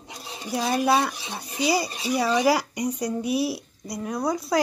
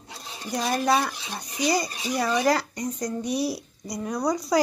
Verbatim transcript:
Ya la vacié y ahora encendí de nuevo el fuego.